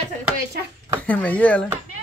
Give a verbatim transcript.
Thử về cho. Mày ghê lên.